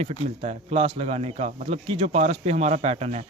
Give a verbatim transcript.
benefit मिलता है class लगाने का, मतलब कि जो पारस पे हमारा पैटर्न है